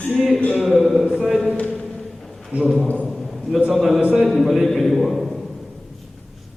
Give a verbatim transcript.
И э, сайт журнала, национальный сайт «Не болей, Калева».